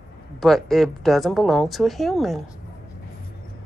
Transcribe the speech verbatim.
but it doesn't belong to a human.